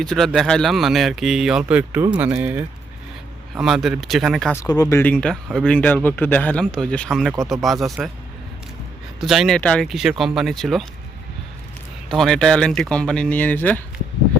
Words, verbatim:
কিছুটা দেখাইলাম মানে আর কি অল্প একটু মানে আমাদের যেখানে কাজ করব বিল্ডিংটা ওই বিল্ডিংটা অল্প একটু দেখাইলাম। তো যে সামনে কত বাস আছে তো জানি না এটা আগে কিসের কোম্পানি ছিল, তখন এটা এল এন্ড টি কোম্পানি নিয়ে নিছে।